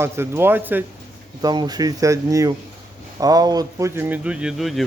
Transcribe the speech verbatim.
двадцять, там у шістдесят днів, а от потім ідуть, ідуть.